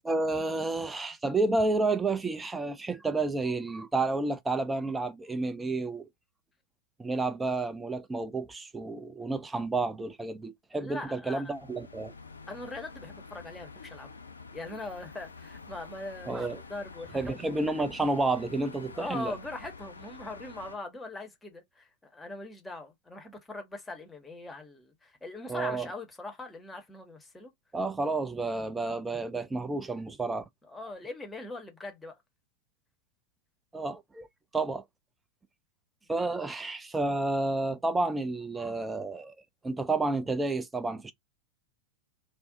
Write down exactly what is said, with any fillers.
آه... طب ايه بقى، ايه رأيك بقى في ح- في حتة بقى زي ال... تعالى اقول لك، تعالى بقى نلعب ام ام ايه و... ونلعب بقى ملاكمة وبوكس و... ونطحن بعض والحاجات دي. تحب انت لا الكلام لا، ده ولا انت؟ انا الرياضات دي بحب اتفرج عليها، ما بحبش العبها. يعني انا ما ماليش في اه، الضرب تحب والحاجات دي تحب ان هم كلها. يطحنوا بعض لكن انت تطحن اه لا. براحتهم، هم حرين مع بعض، هو اللي عايز كده. انا ماليش دعوه، انا بحب اتفرج بس على الام ام اي، على ال- المصارعه مش اه قوي بصراحه، لان انا عارف ان هو بيمثله. اه خلاص بقى بقى بقى بقت مهروشة المصارعة. اه الام ام اي اللي هو اللي بجد بقى. اه طبعا. ف فطبعا ال... انت طبعا انت دايس طبعا في